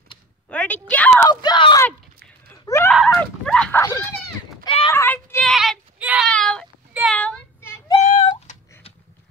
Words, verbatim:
Where'd he go? God! Run! Run! No, I'm dead! No! No! No!